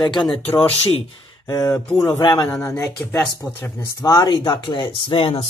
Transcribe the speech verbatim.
svega ne troši e, puno vremena na neke bespotrebne stvari, dakle sve je na